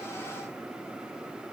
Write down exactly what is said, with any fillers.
(no speech)